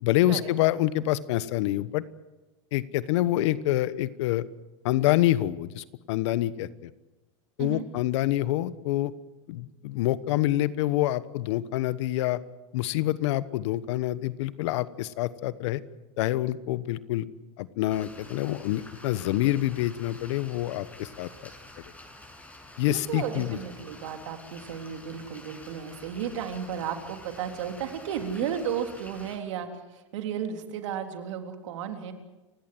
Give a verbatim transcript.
भले उसके करेक्ट। पास उनके पास पैसा नहीं हो, बट एक कहते हैं ना वो एक अ, एक अ, खानदानी हो, वो जिसको खानदानी कहते हैं। तो वो हम्म। खानदानी हो तो मौका मिलने पे वो आपको धोखा ना दे, या मुसीबत में आपको धोखा ना दे, बिल्कुल आपके साथ-साथ रहे। चाहे उनको बिल्कुल अपना कहते हैं ना वो अम, अपना ज़मीर भी बेचना पड़े, वो आपके साथ-साथ खड़े। ये सीख बिल्कुल, मुझे डेफ़िनेटली बात आपकी सही है। बिल्कुल, बिल्कुल, ऐसे ही टाइम पर आपको पता चलता है कि रियल दोस्त जो है या रियल रिश्तेदार जो है वो कौन है।